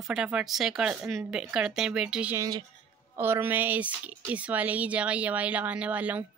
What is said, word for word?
फटाफट से कर, करते हैं बैटरी चेंज। और मैं इस इस वाले की जगह ये वाली लगाने वाला हूँ।